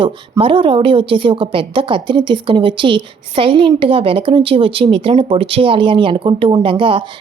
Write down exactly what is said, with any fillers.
మరో రౌడీ వచ్చేసి ఒక పెద్ద కత్తిని తీసుకుని వచ్చి సైలెంట్గా వెనక నుంచి వచ్చి మిత్రను పొడి చేయాలి అని అనుకుంటూ ఉండగా